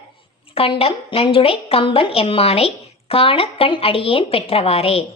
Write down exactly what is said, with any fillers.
கண்டம் நஞ்சுடை கம்பன் எம்மானை காண கண் அடியேன் பெற்றவாறே.